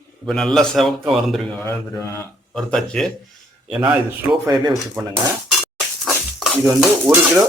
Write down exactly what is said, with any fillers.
இப்போ நல்லா செவக்க வறுந்துருங்க வறுந்துருங்க வறுத்தாச்சு. ஏன்னா இது ஸ்லோ ஃபயர்லேயே வச்சு பண்ணுங்க. இது வந்து ஒரு கிலோ